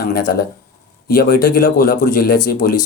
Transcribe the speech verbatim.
सांगण्यात आलं. या बैठकीला कोल्हापूर जिल्ह्याचे पोलीस